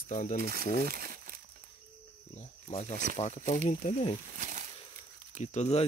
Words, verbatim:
Está andando um pouco, né? Mas as pacas estão vindo também. Aqui todas as